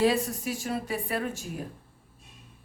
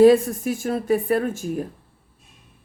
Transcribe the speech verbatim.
e ressuscite no terceiro dia.